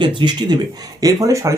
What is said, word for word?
দৃষ্টি দেবে। এর ফলে